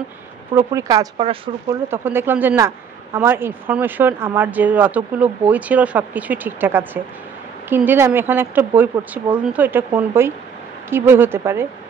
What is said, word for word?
পুরোপুরি কাজ করা শুরু করলো তখন দেখলাম যে না, আমার ইনফরমেশন, আমার যে যতগুলো বই ছিল সব কিছুই ঠিকঠাক আছে। কিন্ডেলে আমি এখন একটা বই পড়ছি, বলুন তো এটা কোন বই, কি বই হতে পারে?